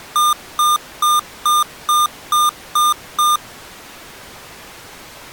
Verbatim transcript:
(no speech)